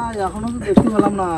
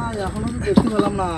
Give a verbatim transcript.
এখনো তো দেখতে পেলাম না।